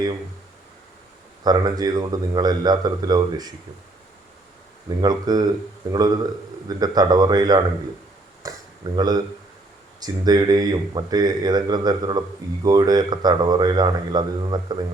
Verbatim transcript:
തരണം ചെയ്തുകൊണ്ട് നിങ്ങളെ എല്ലാ തരത്തിലും അവർ രക്ഷിക്കും. നിങ്ങൾക്ക് നിങ്ങളൊരു ഇതിൻ്റെ തടവറയിലാണെങ്കിൽ, നിങ്ങൾ ചിന്തയുടെയും മറ്റ് ഏതെങ്കിലും തരത്തിലുള്ള ഈഗോയുടെയൊക്കെ തടവറയിലാണെങ്കിൽ അതിൽ നിന്നൊക്കെ നിങ്ങൾ